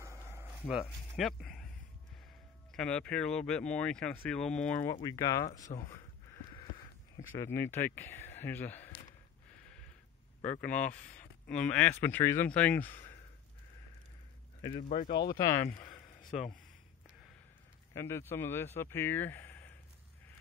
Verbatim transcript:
But yep, kind of up here a little bit more, you kind of see a little more what we got. So like I said, I need to take, here's a broken off them aspen trees. Them things, they just break all the time. So kind of did some of this up here.